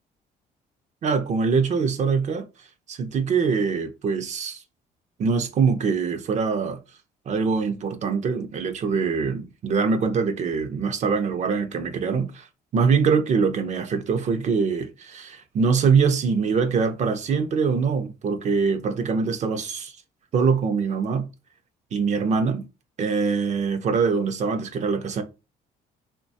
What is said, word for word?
Ah, con el hecho de estar acá, sentí que pues no es como que fuera algo importante el hecho de, de darme cuenta de que no estaba en el lugar en el que me criaron. Más bien creo que lo que me afectó fue que no sabía si me iba a quedar para siempre o no, porque prácticamente estaba s- solo con mi mamá y mi hermana, eh, fuera de donde estaba antes, que era la casa